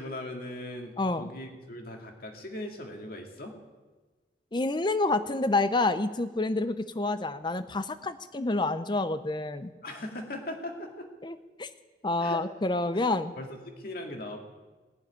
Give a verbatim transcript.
주문하면은 어. 거기 둘 다 각각 시그니처 메뉴가 있어? 있는 것 같은데 내가 이 두 브랜드를 그렇게 좋아하지 않아. 나는 바삭한 치킨 별로 안 좋아하거든. 아, 그러면, 벌써 치킨이란 게 나와.